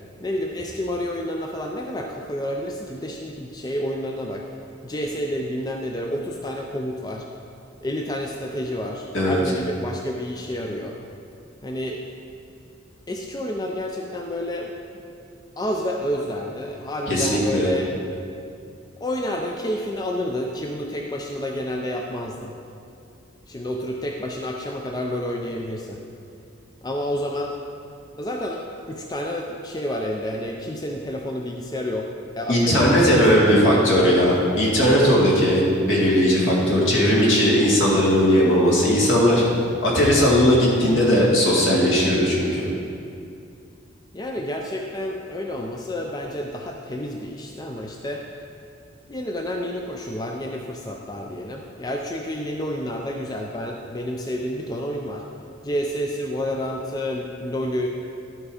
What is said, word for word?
Ne bileyim eski Mario oyunlarına falan ne kadar kafa yorabilirsin ki? Bir de şimdiki şey oyunlarına bak. C S'de bilmem ne de otuz tane komut var. elli tane strateji var. Evet. Her şey başka bir işe yarıyor. Hani eski oyunlar gerçekten böyle az ve özlerdi. Harbiden böyle oynardın, keyfini alırdın ki bunu tek başına da genelde yapmazdın. Şimdi oturup tek başına akşama kadar LoL oynayabilirsin. Ama o zaman zaten üç tane şey var elde. Yani kimsenin telefonu, bilgisayarı yok. Yani İnternet en önemli faktör ya. İnternet oradaki belirleyici faktör. Çevrim içi insanların oynayamaması. İnsanlar Atari salonuna gittiğinde de sosyalleşiyordu çünkü. Yani gerçekten öyle olması bence daha temiz bir işti ama işte yeni dönem, yeni koşullar, yeni fırsatlar diyelim. Yani çünkü yeni oyunlar da güzel. Ben, benim sevdiğim bir ton oyun var. C S'si, Valorant'ı, LoL'ü,